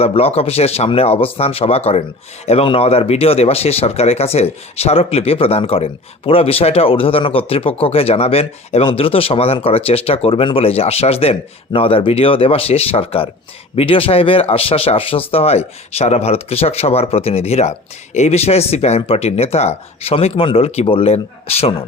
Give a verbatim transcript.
Block অফিসের সামনে অবস্থান সভা করেন এবং নওদার বিডিও দেবাশিস সরকারের কাছে স্মারকলিপি প্রদান করেন। পুরো বিষয়টা ঊর্ধ্বতন কর্তৃপক্ষকে জানাবেন এবং দ্রুত সমাধান করার চেষ্টা করবেন বলে যে আশ্বাস দেন নওদার বিডিও দেবাশিস সরকার। বিডিও সাহেবের আশ্বাসে আশ্বস্ত হয় সারা ভারত কৃষক সভার প্রতিনিধিরা। এই বিষয়ে সিপিআইএম পার্টির নেতা শ্রমিক মণ্ডল কি বললেন শুনুন।